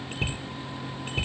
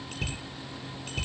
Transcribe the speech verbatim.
(no speech)